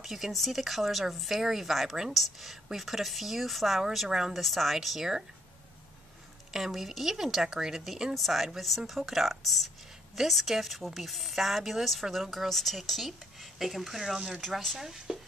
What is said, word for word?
You can see the colors are very vibrant. We've put a few flowers around the side here, and we've even decorated the inside with some polka dots. This gift will be fabulous for little girls to keep. They can put it on their dresser.